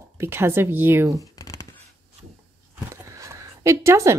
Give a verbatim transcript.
because of you. It doesn't